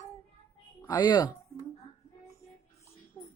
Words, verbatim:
Ayo.